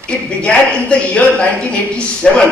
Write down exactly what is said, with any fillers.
It began in the year nineteen eighty-seven